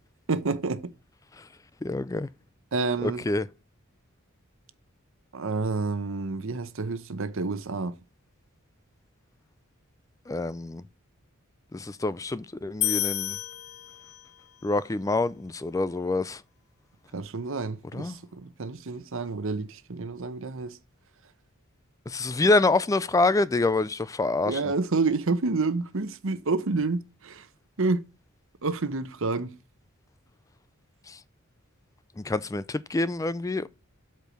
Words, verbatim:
Ja, geil. Ähm, Okay. ähm, wie heißt der höchste Berg der U S A? Ähm, Das ist doch bestimmt irgendwie in den Rocky Mountains oder sowas, Kann schon sein. oder? Das kann ich dir nicht sagen, wo der liegt. Ich kann dir nur sagen, wie der heißt. Es ist wieder eine offene Frage? Digga, wollte ich doch verarschen. Ja, sorry, ich habe hier so ein Quiz mit offenen, äh, offenen Fragen. Kannst du mir einen Tipp geben irgendwie?